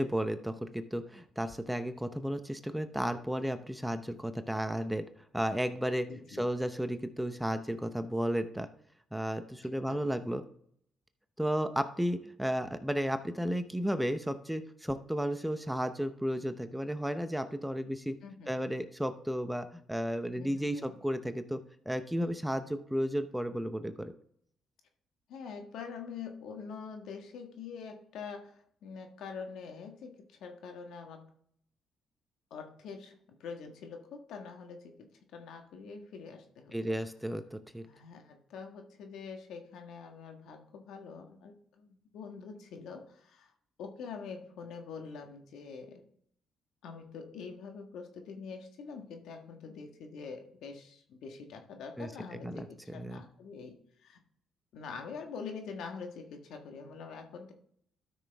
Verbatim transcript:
বলে তখন কিন্তু তার সাথে আগে কথা বলার চেষ্টা করে তারপরে আপনি সাহায্যের কথাটা আনেন। আ একবারে সোজাসুরি কিন্তু সাহায্যের কথা বলেন না। আ তো শুনে ভালো লাগলো। তো আপনি আ মানে আপনি তাহলে কিভাবে সবচেয়ে শক্ত মানুষেও সাহায্যের প্রয়োজন থাকে? মানে হয় না যে আপনি তো অনেক বেশি হু, হু। আ মানে শক্ত বা আ মানে নিজেই সব করে থাকে। তো আ কিভাবে সাহায্য প্রয়োজন পড়ে বলে মনে করেন? হ্যাঁ, একবার আমি অন্য দেশে গিয়ে একটা উম কারণে চিকিৎসার কারণে আমাক অর্থের প্রয়োজন ছিল খুব। তা না হলে চিকিৎসাটা না করিয়েই ফিরে আসতে হতো। ফিরে আসতে হতো ঠিক। হ্যাঁ, তা হচ্ছে যে সেখানে আমার ভাগ্য ভালো। আমার বন্ধু ছিল। ওকে আমি ফোনে বললাম যে, "আমি তো এইভাবে প্রস্তুতি নিয়ে এসেছিলাম। কিন্তু এখন তো দেখছি যে বেশ বেশি টাকা দরকার। বেশি না হলে টাকা লাগছে। চিকিৎসা না হ্যাঁ। করিয়েই" না আমি আর বলিনি যে না হলে চিকিৎসা করি। আমি বললাম এখন